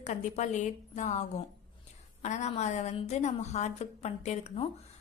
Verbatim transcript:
கண்டிப்பாக லேட் தான் ஆகும். ஆனால் நம்ம அதை வந்து நம்ம ஹார்ட் ஒர்க் பண்ணிட்டே இருக்கணும்.